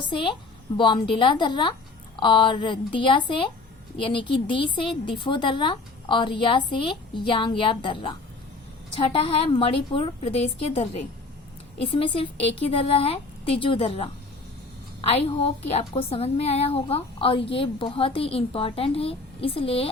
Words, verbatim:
से बॉम्डिला दर्रा और दिया से यानी कि दी से दिफो दर्रा और या से यांगयाप दर्रा। छठा है मणिपुर प्रदेश के दर्रे, इसमें सिर्फ एक ही दर्रा है, तिजू दर्रा। आई होप कि आपको समझ में आया होगा और ये बहुत ही इम्पोर्टेंट है, इसलिए